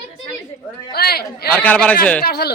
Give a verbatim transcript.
আর কার বাড়াইছে?